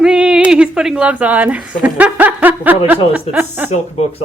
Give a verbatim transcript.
Me, he's putting gloves on. Someone will, will probably tell us that silk books